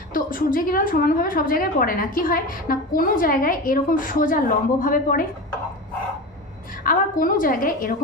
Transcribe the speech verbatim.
তো সূর্যের কিরণ সমানভাবে সব জায়গায় পড়ে না, কি হয় না কোনো জায়গায় এরকম সোজা লম্বভাবে পড়ে, আবার কোনো জায়গায় এরকম